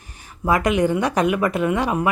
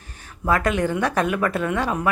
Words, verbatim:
பாட்டில் இருந்தால் கல் பாட்டில் இருந்தால் ரொம்ப